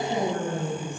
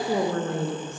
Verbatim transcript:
Over ninety.